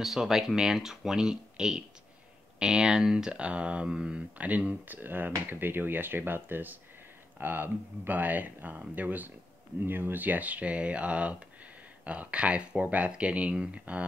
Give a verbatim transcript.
Minnesota Viking Man twenty-eight, and um, I didn't uh, make a video yesterday about this, uh, but um, there was news yesterday of uh, Kai Forbath getting uh,